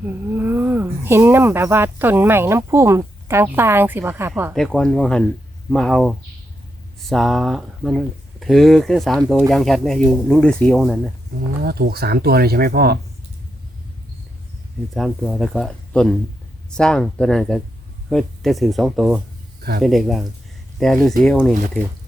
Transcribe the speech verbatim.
เห็นน้ำแบบว่าต้นใหม่น้ำพุ่มต่างๆสิบ่ค่ะพ่อแต่ก่อนว่าหันมาเอาสามันถือแค่สามตัวยังชัดเลยอยู่ลุงฤาษีองค์นั้นนะอ๋อถูกสามตัวเลยใช่ไหมพ่อสามตัวแล้วก็ต้นสร้างตัวนั้นก็ก็จะถือสองตัวเป็นเด็กล่างแต่ฤาษีองค์นี้ไม่ถือ